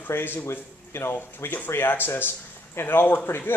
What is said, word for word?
crazy with, you know, can we get free access? And it all worked pretty good.